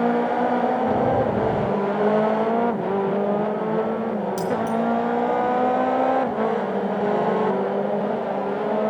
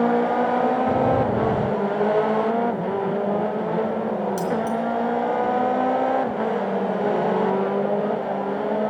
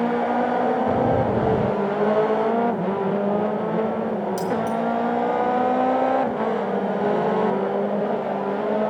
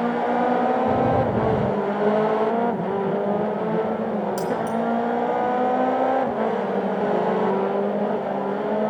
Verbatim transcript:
(no speech)